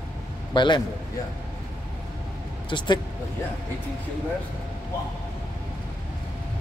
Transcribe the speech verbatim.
By land? Yeah. Just take? Uh, yeah, eighteen kilometers. Wow.